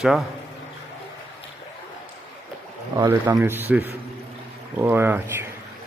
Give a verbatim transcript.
Ale tam jest syf. O jacie.